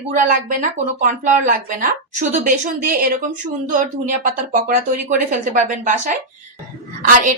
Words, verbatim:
গুঁড়া লাগবে না, কোনো কর্নফ্লাওয়ার লাগবে না, শুধু বেসন দিয়ে এরকম সুন্দর ধনিয়া পাতার পকোড়া তৈরি করে ফেলতে পারবেন বাসায়। আর